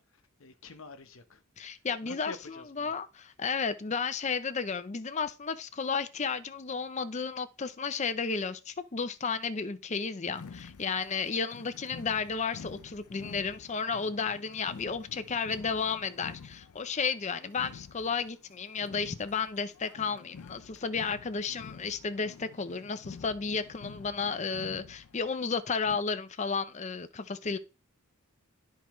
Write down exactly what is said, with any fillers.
E, kimi arayacak? Ya biz Nasıl yapacağız bunu? aslında evet ben şeyde de görüyorum. Bizim aslında psikoloğa ihtiyacımız olmadığı noktasına şeyde geliyoruz. Çok dostane bir ülkeyiz ya. Yani yanımdakinin derdi varsa oturup dinlerim. Sonra o derdini ya bir oh çeker ve devam eder. O şey diyor hani ben psikoloğa gitmeyeyim ya da işte ben destek almayayım. Nasılsa bir arkadaşım işte destek olur. Nasılsa bir yakınım bana e, bir omuz atar ağlarım falan e, kafasıyla